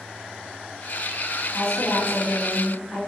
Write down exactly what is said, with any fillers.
As we have